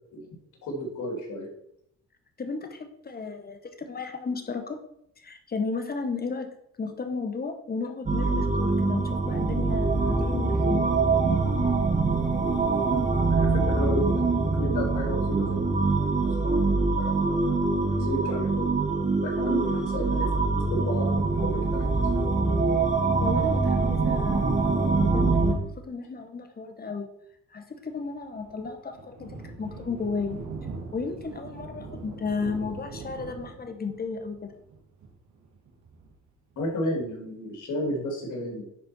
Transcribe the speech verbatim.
خد بالقارب شوية. طب أنت تحب تكتب معايا حاجة مشتركة؟ يعني مثلًا إيه رأيك نختار موضوع ونقعد نرمي فطور كده ونشوف بقى الدنيا هتروح لفين؟ فكرة حلوة جدًا، ممكن نبدأ بحاجة بسيطة زي تذكار ونسيب الكلام ياخد ده كمان ممكن هيساعدنا نفهم أسلوب بعض ونكوّن اجتماعات أسهل. والله أنا متحمسة بجد، مبسوطة إن إحنا عملنا الحوار ده أوي، حسيت كده إن أنا طلّعت أفكار كتير كانت مكتومة جوايا، ويمكن أول مرة آخد موضوع الشعر ده بمحمل الجدية أوي كده. وأنا كمان يعني الشعر مش بس كلام.